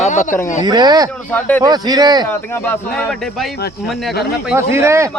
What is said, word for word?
ਬੱਕਰੀਆਂ ਸੀਰੇ ਓ ਸੀਰੇ ਬਸ ਵੱਡੇ ਬਾਈ ਮੰਨਿਆ ਕਰ ਮੈਂ